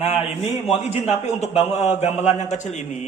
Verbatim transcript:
Nah ini mohon izin tapi untuk bangun uh, gamelan yang kecil ini